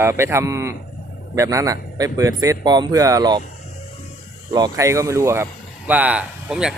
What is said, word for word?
ไปทำแบบนั้นอ่ะไปเปิดเฟซปลอมเพื่อหลอกหลอกใครก็ไม่รู้ครับว่าผมอยาก